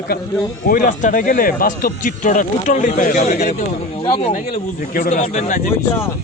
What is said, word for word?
ওই রাস্তাটা গেলে বাস্তব চিত্রটা টোটালি পাই যাবে।